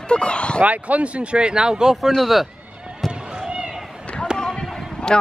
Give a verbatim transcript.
Right, concentrate now. Go for another.